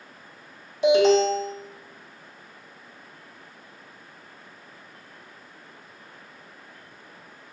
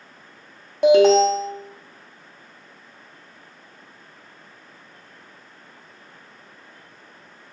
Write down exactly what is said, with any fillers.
(no speech)